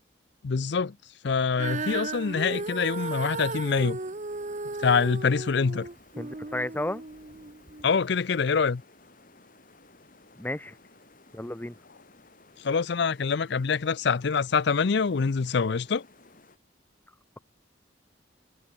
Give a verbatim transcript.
بالظبط. ففي اصلا نهائي كده يوم واحد وثلاثين مايو بتاع الباريس والانتر. ننزل نتفرج عليه سوا. اه كده كده، ايه رايك؟ ماشي، يلا بينا. خلاص انا هكلمك قبلها كده بساعتين على الساعه تمانية وننزل سوا، قشطه.